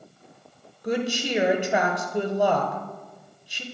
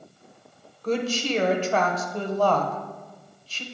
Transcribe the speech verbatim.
Good cheer attracts good luck.